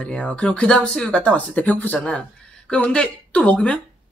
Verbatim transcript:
그래요. 그럼 그 다음 수 갔다 왔을 때 배고프잖아. 그럼 근데 또 먹으면